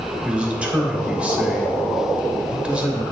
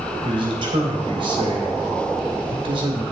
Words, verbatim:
It is a term we say. What does it mean?